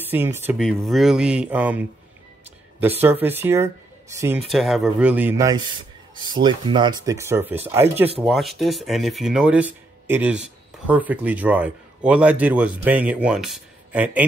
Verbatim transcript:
seems to be really, um, the surface here seems to have a really nice, slick, non-stick surface. I just washed this, and if you notice, it is perfectly dry. All I did was bang it once, and any